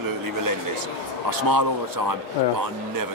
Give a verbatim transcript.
Absolutely relentless. I smile all the time, yeah. but I never